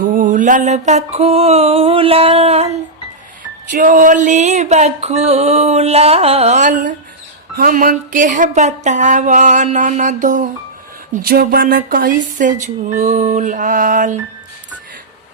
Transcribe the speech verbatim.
কুলাল বাকুলাল চলি বাকুলাল हमके बतावा ननदो जोबन कैसे झूलाल।